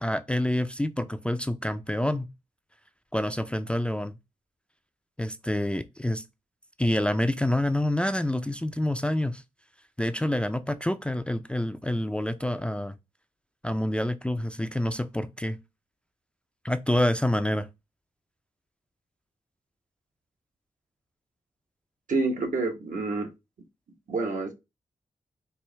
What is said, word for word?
a L A F C porque fue el subcampeón cuando se enfrentó al León. Este, es, y el América no ha ganado nada en los diez últimos años. De hecho, le ganó Pachuca el, el, el- el boleto a, a Mundial de Clubes, así que no sé por qué actúa de esa manera. Sí, creo que, mm, bueno, es-